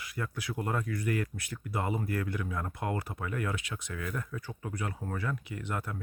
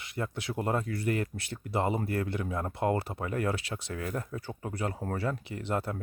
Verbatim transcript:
Yaklaşık olarak yüzde yetmişlik bir dağılım diyebilirim yani power tapayla yarışacak seviyede ve çok da güzel homojen ki zaten